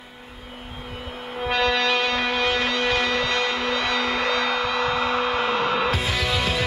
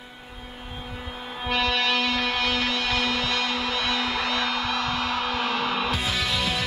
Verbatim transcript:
(no speech)